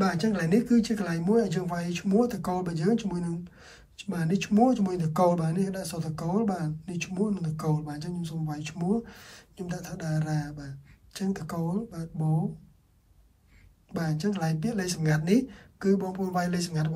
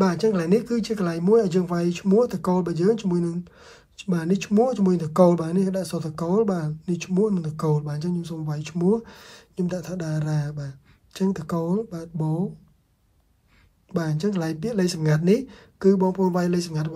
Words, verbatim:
បាទអញ្ចឹងកន្លែងនេះគឺជាកន្លែងមួយឲ្យយើងវាយឈ្មោះតកូលរបស់យើងជាមួយនឹងបាទនេះឈ្មោះជាមួយតកូលបាទនេះដាក់សតកូលបាទនេះឈ្មោះនឹងតកូលបាទអញ្ចឹងខ្ញុំសូមវាយឈ្មោះខ្ញុំដាក់ថាតារាបាទអញ្ចឹងតកូលបាទបូបាទអញ្ចឹងកន្លែងពាក្យលេខសម្ងាត់នេះគឺបងប្អូនវាយលេខសម្ងាត់